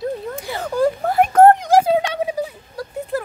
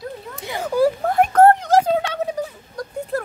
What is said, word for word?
Oh my god, you guys are not gonna believe. Look, this little